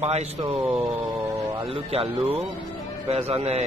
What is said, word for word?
Πάει στο αλλού και αλλού, παίζανε